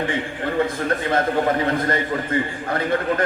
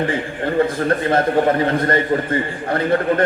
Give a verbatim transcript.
അവന് കുറച്ച് സുന്നത്തി ഭാഗത്തൊക്കെ പറഞ്ഞ് മനസ്സിലാക്കി കൊടുത്ത് അവൻ ഇങ്ങോട്ട് കൊണ്ട്